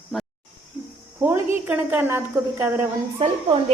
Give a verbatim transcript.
ಹೋಳಿಗೆ ಕಣಕ ನಾದ್ಕೋಬೇಕಾದ್ರೆ ಒಂದು ಸ್ವಲ್ಪ ಒಂದು